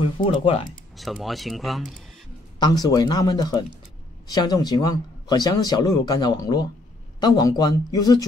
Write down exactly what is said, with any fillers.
恢复了过来。什么情况？当时我也纳闷得很，像这种情况很像是小路由干扰网络，但网关又是主